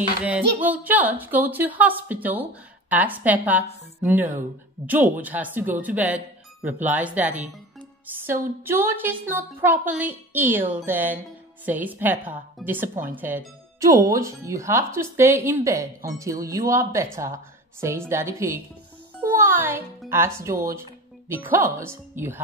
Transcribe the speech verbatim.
Will George go to hospital? Asks Peppa. No, George has to go to bed, replies Daddy. So George is not properly ill then, says Peppa, disappointed. George, you have to stay in bed until you are better, says Daddy Pig. Why? Asks George. Because you have